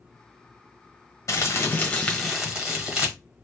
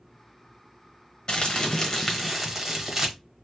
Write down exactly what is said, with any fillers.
(no speech)